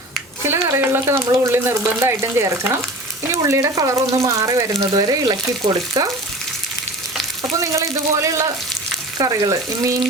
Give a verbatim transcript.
ചില കറികളിലൊക്കെ നമ്മൾ ഉള്ളി നിർബന്ധമായിട്ടും ചേർക്കണം. ഇനി ഉള്ളിയുടെ കളറൊന്ന് മാറി വരുന്നത് വരെ ഇളക്കി കൊടുക്കുക. അപ്പോൾ നിങ്ങൾ ഇതുപോലെയുള്ള കറികൾ, ഈ മീൻ